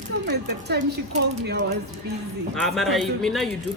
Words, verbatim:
Tell me the time she called me, I was busy. Ah, but I mean now you do